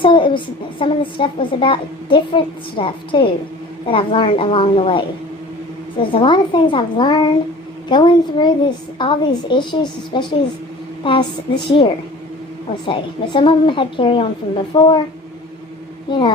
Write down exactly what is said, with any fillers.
So it was, some of the stuff was about different stuff too that I've learned along the way. So there's a lot of things I've learned going through this, all these issues, especially this past this year, I would say. But some of them had carry on from before, you know.